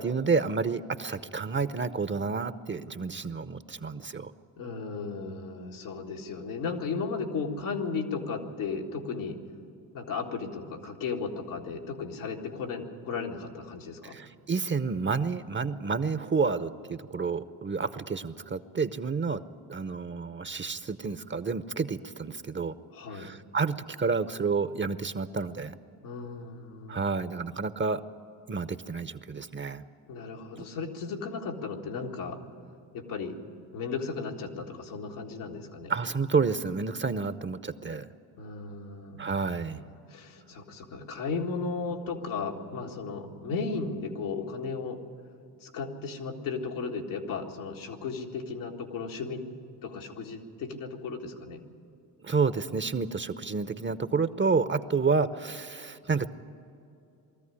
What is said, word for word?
ていうので、あんまり後先考えてない行動だなって自分自身でも思ってしまうんですよ。うーん、そうですよね。なんか今までこう管理とかって、特になんかアプリとか家計簿とかで特にされてこれ来られなかった感じですか？以前マネママネーフォワードっていうところをアプリケーションを使って自分の、あの、支出っていうんですか、全部つけていってたんですけど、はい。ある時からそれをやめてしまったので、うーん、はい、だからなかなか今はできてない状況ですね。なるほど。それ続かなかったのってなんか、やっぱりめんどくさくなっちゃったとかそんな感じなんですかね？あ、その通りです。めんどくさいなって思っちゃって。うーん。はい。そっかそっか。買い物とか、まあ、その、メインでこうお金を使ってしまってるところで言うと、やっぱその食事的なところ、趣味とか食事的なところですかね？そうですね、趣味と食事の的なところと、あとは、なんか